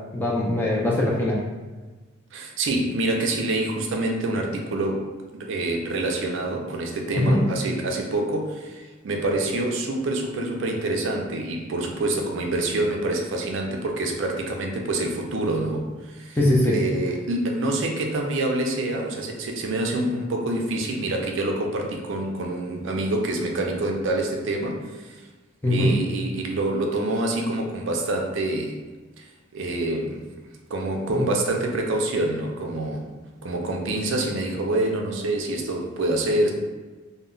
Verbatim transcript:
va, me- va a ser la final. Sí, mira que sí leí justamente un artículo eh, relacionado con este tema Ujú. hace, hace poco. Me pareció súper, súper, súper interesante y por supuesto como inversión me parece fascinante porque es prácticamente pues el futuro, ¿no? Sí, sí, sí. Eh, l- no sé qué tan viable sea, o sea, se, se- se me hace un, un poco difícil. Mira que yo lo compartí con, con un amigo que es mecánico dental este tema y, Ujú. y- y lo, lo tomó así como con bastante, eh, como con bastante precaución, ¿no? Como, como con pinzas y me dijo, bueno, no sé si esto puede hacer.